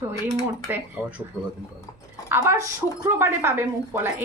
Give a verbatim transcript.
তো এই মুহূর্তে আবার শুক্রবার দিন পাবে, আবার শুক্রবারে পাবে মুগ কলাই।